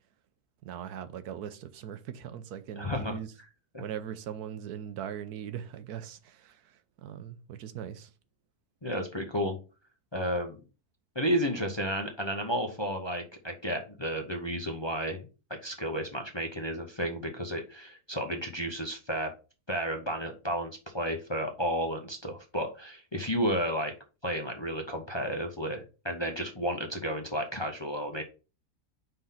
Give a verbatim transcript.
now I have like a list of Smurf accounts I can use whenever someone's in dire need, I guess, um, which is nice. Yeah, that's pretty cool. Um, and it is interesting, and, and then I'm all for, like, I get the the reason why like skill-based matchmaking is a thing, because it sort of introduces fair fair and balanced play for all and stuff. But if you were like playing like really competitively and then just wanted to go into like casual or maybe